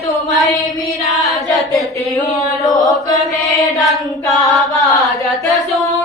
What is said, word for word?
तुम्हें विराजत तीनों लोक में डंका बाजत सो